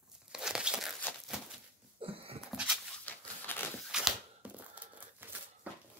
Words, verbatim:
(no speech)